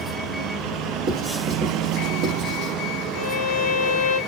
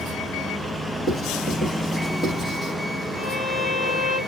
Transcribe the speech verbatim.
(no speech)